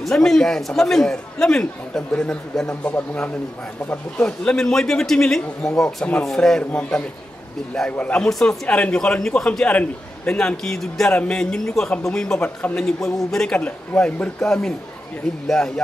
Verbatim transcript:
Lamine Lamine Lamine moom tam bëri nañ fi benn mbapat bu nga xam ne nii waaye mbapat bu tooj Lamine mooy Bébé Timili mu ngoog sama frère moom tamit billaay wallaay amul sens ci arène bi xoolal ñi ko xam ci arène bi dañ naan kii du dara mais ñun ñu ko xam ba muy mbapat xam nañu booy bu bërekat la waaye mbër kaamin billaay